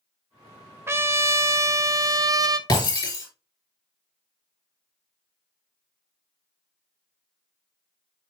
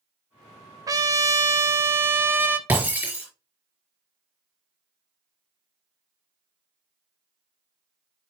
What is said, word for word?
(no speech)